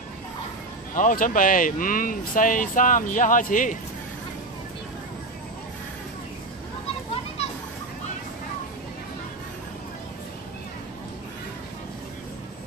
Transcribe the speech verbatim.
好，準備五、四、三、二、一，開始。